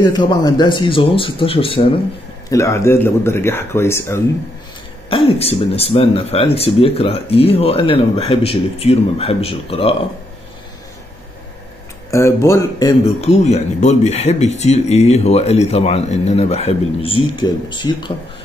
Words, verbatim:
هي طبعا عندها سيزون ستاشر سنة، الأعداد لابد أراجعها كويس قوي. أليكس بالنسبة لنا، فأليكس بيكره إيه؟ هو قال لي أنا ما بحبش الكتير وما بحبش القراءة. بول ام بوكو، يعني بول بيحب كتير إيه؟ هو قال لي طبعا إن أنا بحب الموسيقى الموسيقى